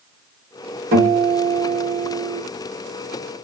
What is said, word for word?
(no speech)